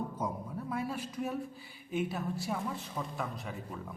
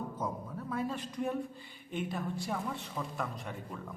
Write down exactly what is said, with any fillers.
কম, মানে minus twelve. এইটা হচ্ছে আমার শর্তানুসারে করলাম।